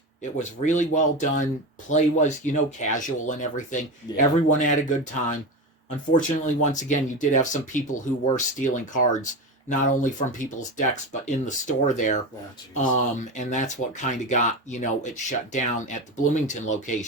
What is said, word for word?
It was really well done. Play was, you know, casual and everything. Yeah. Everyone had a good time. Unfortunately, once again, you did have some people who were stealing cards, not only from people's decks, but in the store there. Oh, um, and that's what kind of got, you know, it shut down at the Bloomington location.